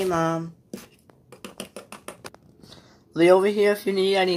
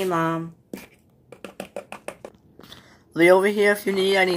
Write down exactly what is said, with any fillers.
Hey, Mom. I'll be over here if you need any.